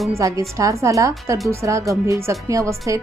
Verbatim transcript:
जागीच ठार झाला तर दुसरा गंभीर जखमी अवस्थेत